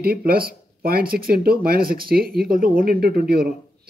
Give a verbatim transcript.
eighty plus zero point six into minus sixty equal to one into twenty வரும்.